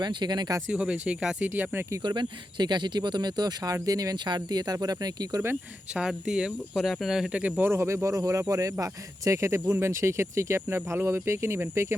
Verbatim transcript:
সেখানে গাছি হবে, সেই গাছিটি আপনারা কী করবেন, সেই গাছিটি প্রথমে তো সার দিয়ে নেবেন, সার দিয়ে তারপরে আপনারা কী করবেন, সার দিয়ে পরে আপনারা সেটাকে বড় হবে, বড় হওয়ার পরে বা যে ক্ষেতে বুনবেন সেই ক্ষেত্রে কি আপনারা ভালোভাবে পেকে নেবেন, পেকে